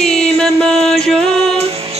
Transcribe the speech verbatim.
Même je